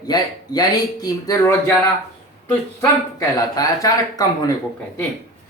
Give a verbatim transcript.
या, यानी कीमत रोजाना तो संप कहलाता है, अचानक कम होने को कहते हैं।